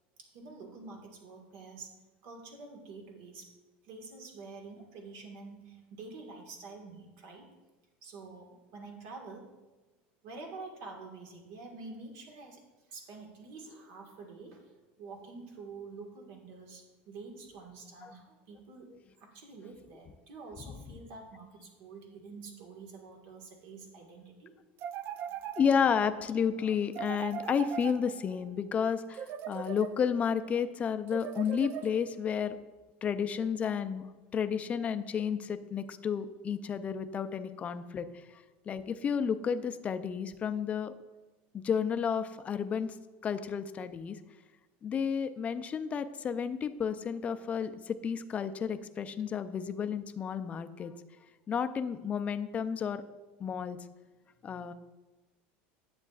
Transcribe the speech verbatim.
You know, local markets work as cultural gateways, places where, you know, tradition and daily lifestyle meet, right? So when I travel, wherever I travel, basically, I may make sure I spend at least half a day walking through local vendors' lanes to understand how people actually live there. Do you also feel that markets hold hidden stories about a city's identity? Yeah, absolutely. And I feel the same because uh, local markets are the only place where traditions and tradition and change sit next to each other without any conflict. Like if you look at the studies from the Journal of Urban S- Cultural Studies, they mention that seventy percent of a city's culture expressions are visible in small markets, not in momentums or malls. Uh,